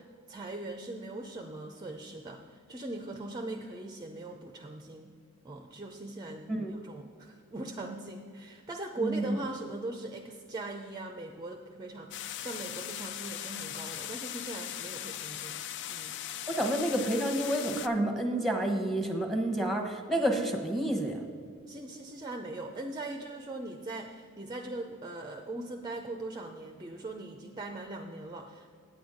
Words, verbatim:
裁员是没有什么损失的，就是你合同上面可以写没有补偿金，哦，只有新西兰有这种补偿金。但在国内的话，什么都是 X 加一啊，美国的赔偿，像美国赔偿金也是很高的，但是新西兰是没有赔偿金。嗯，我想问那个赔偿金，我也总看什么 N 加一，什么 N 加二，那个是什么意思呀？新新新西兰没有 N 加一，就是说你在你在这个呃公司待过多少年，比如说你已经待满两年了。